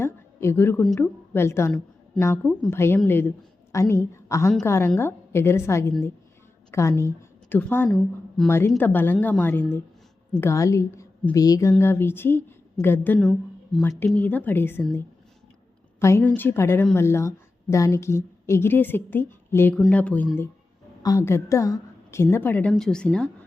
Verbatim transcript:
ఎగురుకుంటూ వెళ్తాను, నాకు భయం లేదు అని అహంకారంగా ఎగరసాగింది. కానీ తుఫాను మరింత బలంగా మారింది. గాలి వేగంగా వీచి గద్దను మట్టి మీద పడేసింది. పైనుంచి పడడం వల్ల దానికి ఎగిరే శక్తి లేకుండా పోయింది. ఆ గద్ద కింద పడడం చూసిన